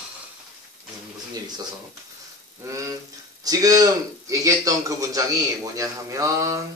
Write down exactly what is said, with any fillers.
음, 무슨 일 있어서. 음, 지금 얘기했던 그 문장이 뭐냐 하면